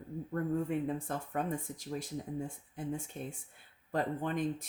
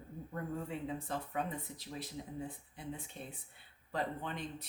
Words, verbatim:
removing themselves from the situation in this in this case, but wanting